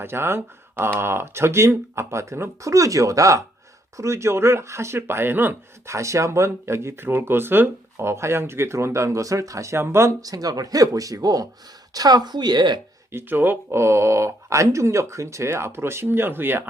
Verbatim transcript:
가장 어, 적임 아파트는 푸르지오다. 푸르지오를 하실 바에는 다시 한번 여기 들어올 것은 어, 화양주에 들어온다는 것을 다시 한번 생각을 해 보시고 차후에 이쪽 어, 안중역 근처에 앞으로 십 년 후에